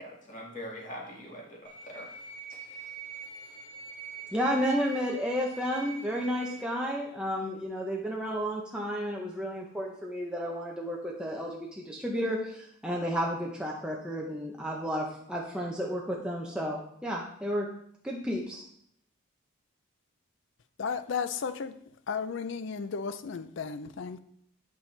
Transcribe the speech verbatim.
And I'm very happy you ended up there. Yeah, I met him at A F M, very nice guy. Um, you know, they've been around a long time, and it was really important for me that I wanted to work with an L G B T distributor, and they have a good track record, and I have a lot of I have friends that work with them, so yeah, they were good peeps. That, that's such a, a ringing endorsement, Ben. Thank